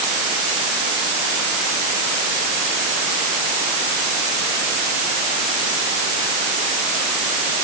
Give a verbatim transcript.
(no speech)